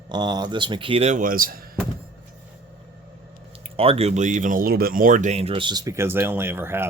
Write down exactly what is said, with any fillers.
Uh, this Makita was arguably even a little bit more dangerous just because they only ever have